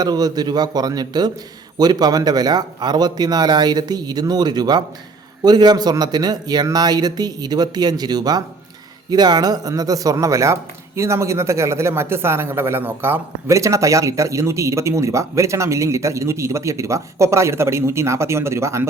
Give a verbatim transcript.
അറുപത് രൂപ കുറഞ്ഞിട്ട് ഒരു പവൻ്റെ വില അറുപത്തിനാലായിരത്തി ഇരുന്നൂറ് രൂപ. ഒരു ഗ്രാം സ്വർണത്തിന് എണ്ണായിരത്തി ഇരുപത്തിയഞ്ച് രൂപ. ഇതാണ് ഇന്നത്തെ സ്വർണ്ണവില. ഇനി നമുക്ക് ഇന്നത്തെ കേരളത്തിലെ മറ്റ് സാധനങ്ങളുടെ വില നോക്കാം. വെളിച്ചെണ്ണ തയ്യാർ ലിറ്റർ ഇരുന്നൂറ്റി ഇരുപത്തി മൂന്ന് രൂപ. വെളിച്ചെണ്ണ മില്ലിംഗ് ലിറ്റർ ഇരുന്നൂറ്റി ഇരുപത്തിയെട്ട് രൂപ. കൊപ്ര എടുത്തപടി നൂറ്റി നാൽപ്പത്തി ഒൻപത് രൂപ അൻപത്